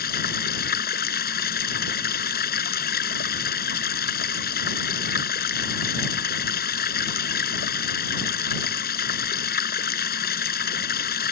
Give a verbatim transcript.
(no speech)